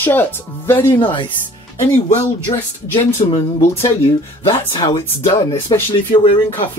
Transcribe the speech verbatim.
Shirt, very nice. Any well-dressed gentleman will tell you that's how it's done, especially if you're wearing cufflinks.